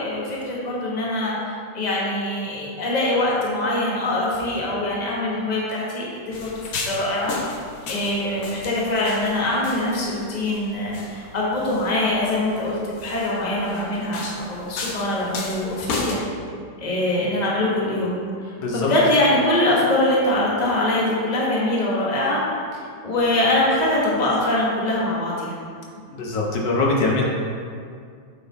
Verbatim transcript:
آآ فكرة برضه إن أنا يعني ألاقي وقت معيّن أقرا فيه أو يعني أعمل الهواية بتاعتي، دي برضه فكرة رائعة. آآ محتاجة فعلًا إن أنا أعمل لنفسي روتين أربطه معايا زي ما أنت قُلت بحاجة معيّنة باعملها عشان أبقى مبسوطة وأنا باعمله وافتكر آآ إن أنا أعمله كل يوم. فبجد بالضبط. يعني كل الأفكار اللي أنت عرضتها عليّا دي كلّها جميلة ورائعة، وأنا محتاجة أطبّقها فعلًا كلّها مع بعضيها. بالضبط، جرّبي تعملي